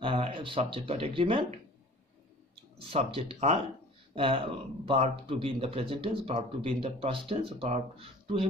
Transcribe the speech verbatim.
uh, subject but agreement, subject are, uh, verb to be in the present tense, verb to be in the past tense, verb to have